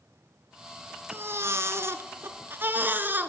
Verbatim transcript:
(no speech)